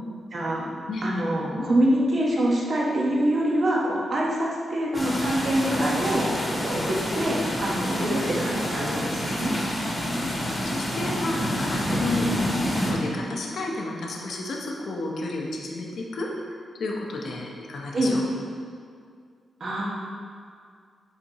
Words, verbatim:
じゃあ、あの、コミュニケーションしたいっていうよりは、こう挨拶程度の関係性だと、送って反応するって感じだったんですかね。そして、まあ、なんか後に、こう出方次第でまた少しずつこう距離を縮めていくということでいかがでええ。しょう？ああ。